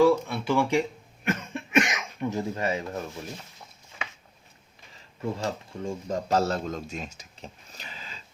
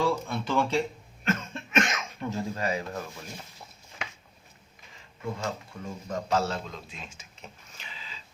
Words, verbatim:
তো তোমাকে যদি ভাই এভাবে বলি প্রভাবগুলো বা পাল্লাগুলো জিনিসটা কি,